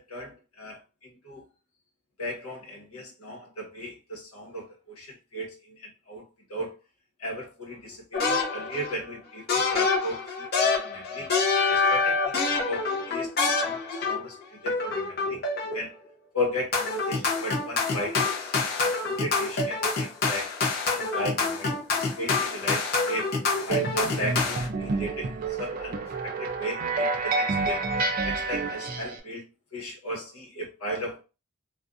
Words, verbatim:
turned uh, into background, and yes, now the way the sound of the ocean fades in and out without ever fully disappearing. Earlier, when we briefly talked about heat and memory, I started thinking about the taste become enormous trigger for remembering. You can forget nothing, but one bite of food dish can bring back the entire moment. It made me realize today I come back to later in some unexpected way, maybe the next day. Next time I smell grilled fish or see a pile of